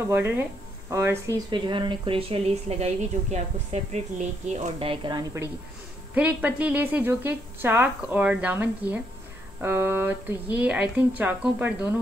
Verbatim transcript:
Border है और sleeves पे जो है उन्होंने क्रोशिया लेस लगाई हुई, जो कि आपको सेपरेट लेके और डाई करानी पड़ेगी। फिर एक पतली लेस है जो कि चाक और दामन की है, तो ये आई थिंक चाकों पर दोनों